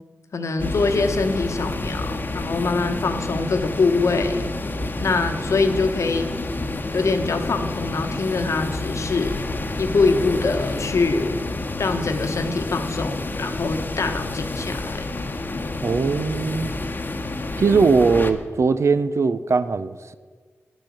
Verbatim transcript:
可能做一些身体扫描，然后慢慢放松各个部位，那所以就可以有点比较放空，然后听着他指示，一步一步的去让整个身体放松，然后大脑静下来。哦，其实我昨天就刚好有